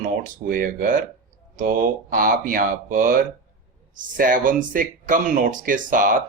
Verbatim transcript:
notes हुए अगर, तो आप यहाँ पर सेवन से कम नोट्स के साथ